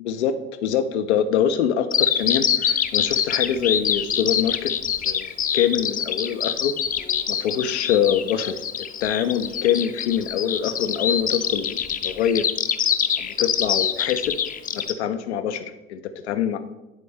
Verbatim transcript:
بالضبط، بالضبط، ده ده وصل لأكتر كمان. أنا شُفت حاجة زي السوبر ماركت كامل من أوله لآخره ما فيهوش بشر، التعامل كامل فيه من أوله لآخره، من أول ما تدخل لغاية أمّا تطلع وتحاسب ما بتتعاملش مع بشر، أنت بتتعامل مع